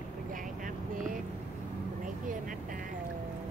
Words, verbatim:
คุณยายครับเจ๊ไหนชื่อนัตตา